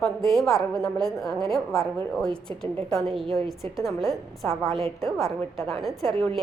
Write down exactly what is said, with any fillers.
അപ്പം അതേ വറവ് നമ്മൾ അങ്ങനെ വറവ് ഒഴിച്ചിട്ടുണ്ട് കേട്ടോ. നെയ്യ് ഒഴിച്ചിട്ട് നമ്മൾ സവാള ഇട്ട് വറവിട്ടതാണ്. ചെറിയ ഉള്ളി